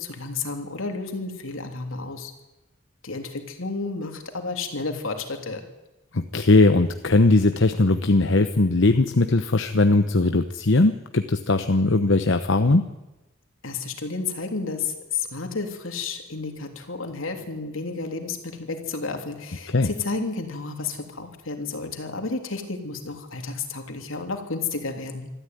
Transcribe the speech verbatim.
zu langsam oder lösen Fehlalarme aus. Die Entwicklung macht aber schnelle Fortschritte. Okay, und können diese Technologien helfen, Lebensmittelverschwendung zu reduzieren? Gibt es da schon irgendwelche Erfahrungen? Erste Studien zeigen, dass smarte Frischindikatoren helfen, weniger Lebensmittel wegzuwerfen. Sie Okay. zeigen genauer, was verbraucht werden sollte, aber die Technik muss noch alltagstauglicher und auch günstiger werden.